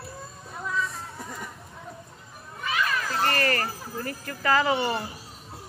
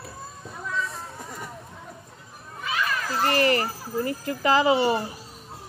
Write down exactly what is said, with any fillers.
Sige, gunit yung tarong.